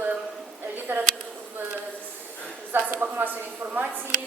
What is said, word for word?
в літературі, в засобах масової інформації.